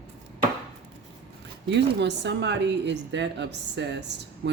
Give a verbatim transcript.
Usually when somebody is that obsessed, when